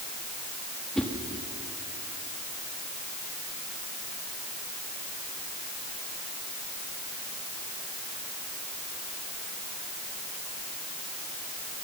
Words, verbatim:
(no speech)